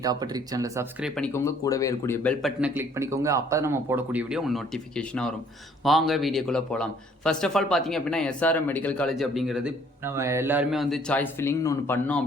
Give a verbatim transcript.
Topper trick சேனலை subscribe பண்ணிக்கோங்க, கூடவே இருக்கக்கூடிய பெல் பட்டனை கிளிக் பண்ணிக்கோங்க. அப்போ நம்ம போடக்கூடிய வீடியோ உங்களுக்கு நோட்டிஃபிகேஷனாக வரும். வாங்க வீடியோக்குள்ளே போகலாம். ஃபர்ஸ்ட் ஆஃப் ஆல் பார்த்தீங்க அப்படின்னா எஸ்ஆர்எம் மெடிக்கல் காலேஜ் அப்படிங்கிறது நம்ம எல்லாருமே வந்து சாய்ஸ் ஃபில்லிங்னு ஒன்று பண்ணோம்